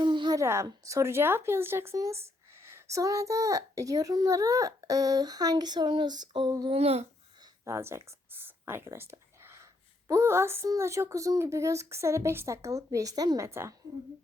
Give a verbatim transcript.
yorumlara soru cevap yazacaksınız. Sonra da yorumlara e, hangi sorunuz olduğunu yazacaksınız arkadaşlar. Bu aslında çok uzun gibi gözükse de beş dakikalık bir iş değil mi Mete? Hı hı.